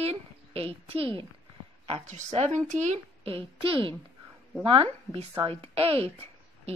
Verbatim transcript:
eighteen. After seventeen, eighteen. one beside eight